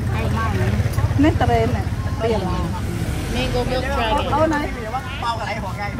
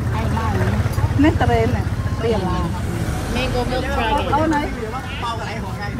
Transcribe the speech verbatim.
Nét tren nè, bây giờ là mango milk dragon. Ô này.